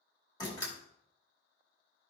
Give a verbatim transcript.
(no speech)